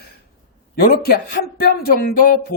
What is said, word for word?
이렇게 한 뼘 정도